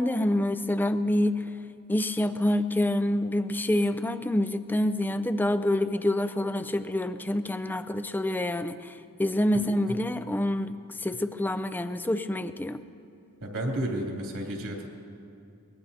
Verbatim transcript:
de hani mesela bir iş yaparken, bir bir şey yaparken müzikten ziyade daha böyle videolar falan açabiliyorum. Kendi kendine arkada çalıyor yani. İzlemesem bile onun sesi kulağıma gelmesi hoşuma gidiyor. Ya ben de öyleydim mesela gece yatıp